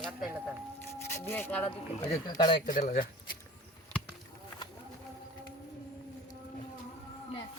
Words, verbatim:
কাড়া একটা দিলা যা